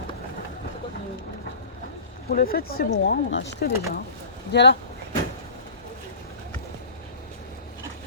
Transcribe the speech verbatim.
Pour les fêtes, c'est bon, hein, on a acheté déjà. Viens là.